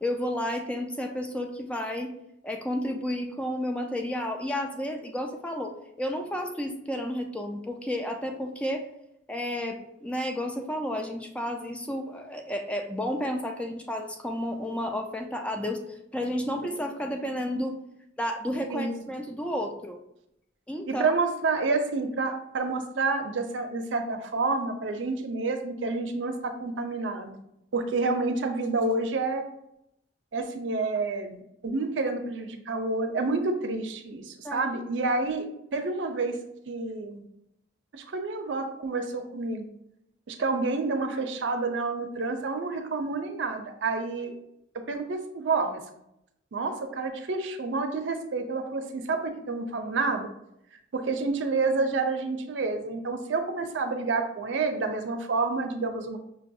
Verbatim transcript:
eu vou lá e tento ser a pessoa que vai é, contribuir com o meu material. E às vezes, igual você falou, eu não faço isso esperando retorno, porque até porque, é, né, igual você falou, a gente faz isso, é, é bom pensar que a gente faz isso como uma oferta a Deus, pra gente não precisar ficar dependendo do, da, do reconhecimento Sim. do outro. Então... E para mostrar, e assim, para mostrar de certa forma para a gente mesmo que a gente não está contaminado, porque realmente a vida hoje é, é assim, é um querendo prejudicar o outro, é muito triste isso, sabe? E aí teve uma vez que acho que foi minha avó que conversou comigo, acho que alguém deu uma fechada nela no trânsito, ela não reclamou nem nada. Aí eu perguntei assim, vó, mas nossa, o cara te fechou, mal de respeito. Ela falou assim, sabe por que eu não falo nada? Porque gentileza gera gentileza. Então, se eu começar a brigar com ele, da mesma forma, digamos,